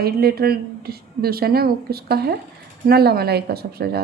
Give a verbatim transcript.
Bilateral distribution है वो किसका है, नल्ला मलाई का सबसे ज़्यादा।